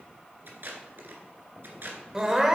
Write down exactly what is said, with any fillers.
(no speech)